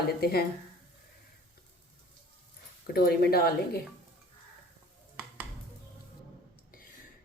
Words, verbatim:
लेते हैं, कटोरी में डाल लेंगे।